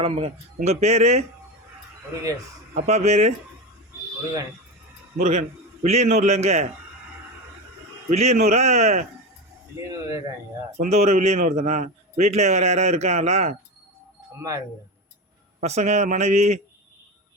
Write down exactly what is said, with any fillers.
கிளம்புங்க. உங்கள் பேர்? முருகேஷ். அப்பா பேர்? முருகன். முருகன். வில்லியனூரில் எங்கே? வில்லியனூரா? வில்லியனூர் தாங்க. சொந்த ஊர் வில்லியனூர் தானா? வீட்டில் வேறு யாராவது இருக்காங்களா? அம்மா இருக்கு. பசங்க, மனைவி?